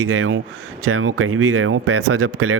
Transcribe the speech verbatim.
गए हों, चाहे वो कहीं भी गए हों, पैसा जब कलेक्ट